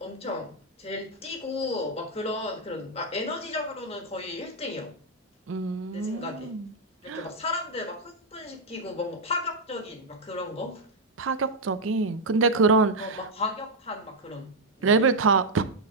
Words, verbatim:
엄청 제일 뛰고 막 그런 그런 막 에너지적으로는 거의 일 등이요. 내 생각에. 음. 이렇게 막 사람들 막 흥분시키고 뭔가 파격적인 막 그런 거. 파격적인. 근데 그런 어, 막 과격한 막 그런. 랩을 다, 다